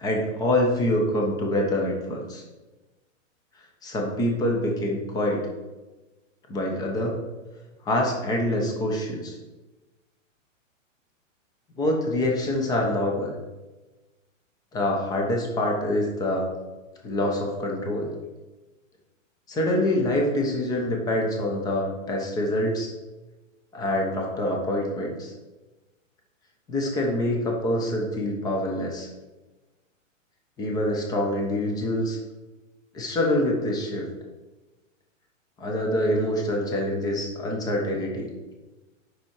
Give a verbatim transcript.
and all fear come together at once. Some people became quiet, while others asked endless questions. Both reactions are normal. The hardest part is the loss of control. Suddenly, life decision depends on the test results and doctor appointments. This can make a person feel powerless. Even strong individuals struggle with this shift. Another emotional challenge is uncertainty.